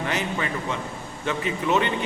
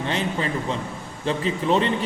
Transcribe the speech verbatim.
nine point one, जबकि chlorine